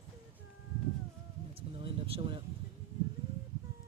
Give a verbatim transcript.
That's when they'll end up showing up.